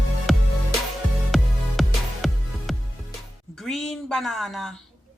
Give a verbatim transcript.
Green banana.